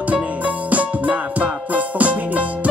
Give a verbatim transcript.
nine five plus four pennies.